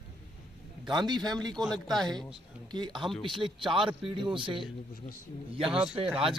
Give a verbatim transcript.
Gandhi family को लगता है कि हम पिछले चार पीढ़ियों से यहाँ पे राज